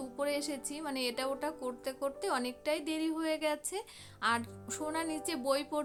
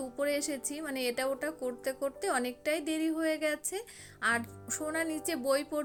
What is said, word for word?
উপরে এসেছি, মানে এটা ওটা করতে করতে অনেকটাই দেরি হয়ে গেছে। আর সোনা নিচে বই পড়